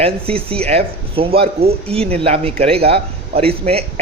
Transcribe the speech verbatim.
N C C F सोमवार को ई नीलामी करेगा और इसमें